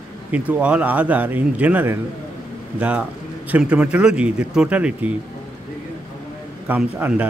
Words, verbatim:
Into all other, in general, the symptomatology, the totality comes under